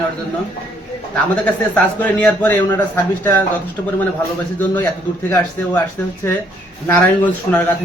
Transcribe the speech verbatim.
জন্য আমাদের কাছে চার্জ করে নেওয়ার পরে ওনারা সার্ভিসটা যথেষ্ট পরিমাণে ভালোবাসার জন্য এত দূর থেকে আসছে। ও আসছে হচ্ছে নারায়ণগঞ্জ সোনারগাঁ।